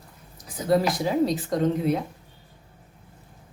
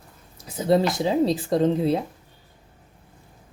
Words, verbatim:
सगळं मिश्रण मिक्स करून घेऊया.